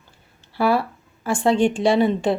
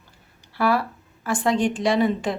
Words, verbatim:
हा असा घेतल्यानंतर